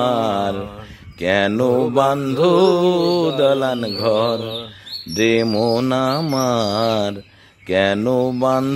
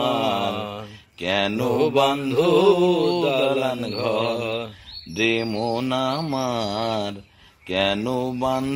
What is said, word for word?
কেন বান্ধো দালান ঘর রে মন আমার, কেন বান্ধ